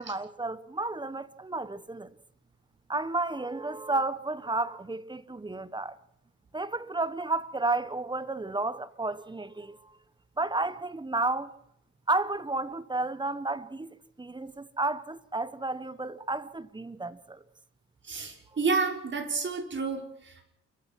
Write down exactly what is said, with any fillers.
myself my limits and my resilience. And my younger self would have hated to hear that. They would probably have cried over the lost opportunities. But I think now I would want to tell them that these experiences are just as valuable as the dream themselves. Yeah, that's so true.